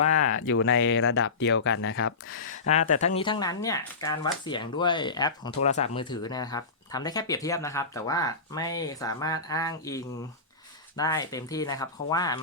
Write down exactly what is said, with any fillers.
ว่าอยู่ในระดับเดียวกันนะครับแต่ทั้งนี้ทั้งนั้นเนี่ยการวัดเสียงด้วยแอปของโทรศัพท์มือถือเนี่ยครับทำได้แค่เปรียบเทียบนะครับแต่ว่าไม่สามารถอ้างอิงได้เต็มที่นะครับเพราะว่า